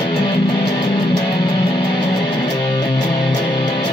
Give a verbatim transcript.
(no speech)